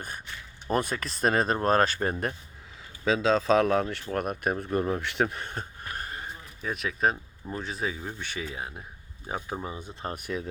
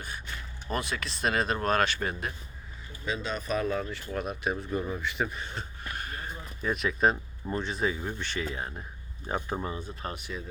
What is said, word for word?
on sekiz senedir bu araç bende. Ben daha farlarını hiç bu kadar temiz görmemiştim. Gerçekten mucize gibi bir şey yani. Yaptırmanızı tavsiye ederim.